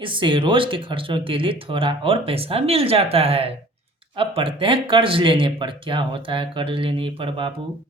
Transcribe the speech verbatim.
इससे रोज के खर्चों के लिए थोड़ा और पैसा मिल जाता है। अब पढ़ते हैं कर्ज लेने पर। क्या होता है कर्ज लेने पर बाबू?